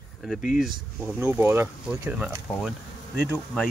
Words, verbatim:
and the bees will have no bother looking at them at a pollen. They don't mind